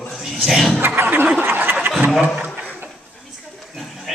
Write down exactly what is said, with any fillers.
What did he say?